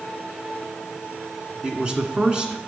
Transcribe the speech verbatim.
It was the first